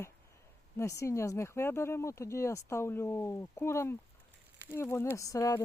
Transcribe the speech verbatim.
Насіння з них виберемо, тоді я ставлю курам і вони зсередини